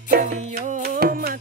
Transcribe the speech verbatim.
कहियो